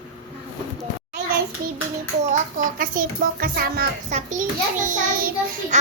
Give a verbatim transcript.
Hi guys, bibili po ako kasi po kasama ako sa field trip.